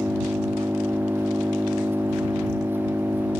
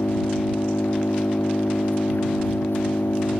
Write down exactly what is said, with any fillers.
(no speech)